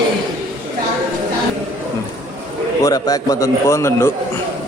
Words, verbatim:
ಪೂರ ಪ್ಯಾಕ್ ಮತ್ತೊಂದು ಫೋನ್ ಉಂಡು.